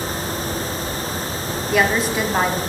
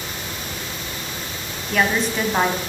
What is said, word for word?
The others stood by the